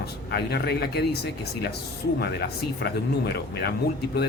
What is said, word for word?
Hay una regla que dice que si la suma de las cifras de un número me da múltiplo de